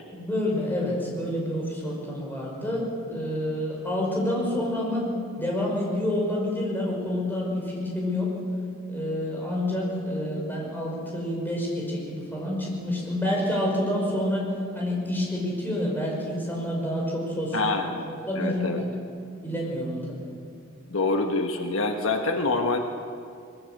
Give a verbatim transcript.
Böyle, evet, böyle bir ofis ortamı vardı. Eee, altıdan sonra ama devam ediyor olabilirler. O konuda bir fikrim yok. Eee, ancak, eee, ben altıyı beş geçe gibi falan çıkmıştım. Belki altıdan sonra, hani, iş de bitiyor ya, belki insanlar daha çok sosyal Ha, evet, evet. olabilirler. Bilemiyorum tabii. Doğru diyorsun. Yani, zaten normal